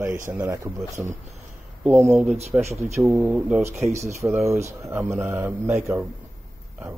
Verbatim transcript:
place, and then I could put some blow molded specialty tool, those cases for those. I'm gonna make a, a